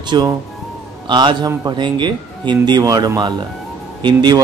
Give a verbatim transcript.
बच्चों आज हम पढ़ेंगे हिंदी वर्णमाला। हिंदी